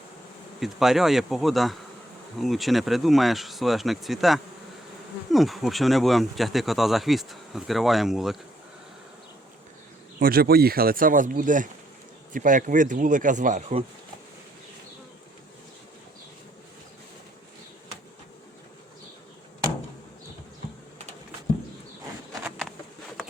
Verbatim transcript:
підпаряє, погода лучше не придумаєш, соняшник цвіте. Ну, в общем, не будемо тягти кота за хвіст, відкриваємо вулик. Отже, поїхали. Це у вас буде, типа, як вид вулика зверху.